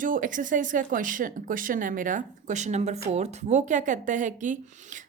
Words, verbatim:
जो एक्सरसाइज का question question है मेरा क्वेश्चन नंबर फोर्थ, वो क्या कहता है कि